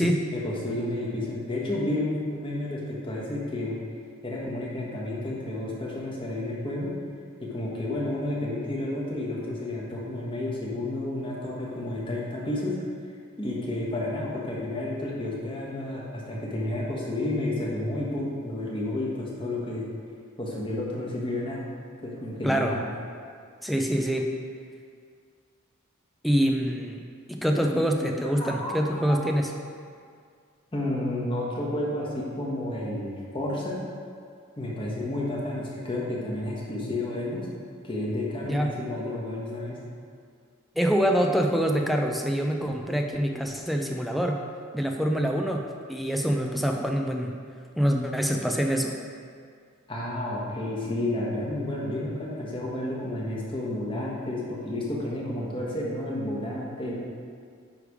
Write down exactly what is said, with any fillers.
Sí, Me construye muy difícil. De hecho, vi un un meme respecto a ese que era como un enfrentamiento entre dos personas ahí en el juego, y como que, bueno, uno le pegó un tiro al otro y el otro se levantó como en medio segundo una torre como de treinta pisos, y que para nada, porque al final el otro le quedó esperando hasta que terminara de construirlo y se armó y pum, lo derribó y pues todo lo que construyó el otro no sirvió de nada. Entonces como que claro. Sí, sí, sí. ¿Y, mm, ¿y qué otros juegos te, te gustan? ¿Qué otros juegos tienes? mm, otro juego así como el Forza me parece muy bacano, es que creo que también es exclusivo de ellos, que es de carros, no sé si Ya. lo jugaron esa vez. He jugado otros juegos de carros. eh, Yo me compré aquí en mi casa el simulador de la Fórmula Uno y eso me pasaba jugando un buen- unos meses pasé en eso. Ah, ok, sí, la verdad, muy bueno. Yo nunca alcancé a jugarlo como en estos volantes, porque yo esto tenía como todo el set, ¿no? El volante,